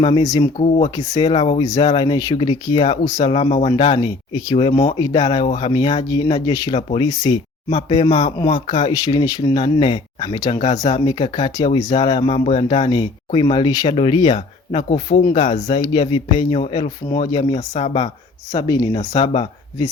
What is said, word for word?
Msimamizi mkuu wa kisera wa wizara inayoshughulikia usalama wa ndani ikiwemo idara ya uhamiaji na jeshi la polisi mapema mwaka ishirini ishirini na nne ametangaza mikakati ya wizara ya mambo ya ndani kuimarisha doria na kufunga zaidi ya vipenyo elfu moja mia saba sabini na saba